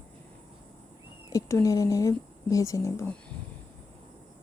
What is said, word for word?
একটু নেড়ে নেড়ে ভেজে নেব।